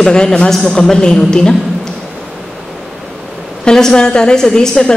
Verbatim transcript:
बगैर नमाज मुकम्मल नहीं होती ना। अल्लाह सुब्हानहू व तआला इस हदीस में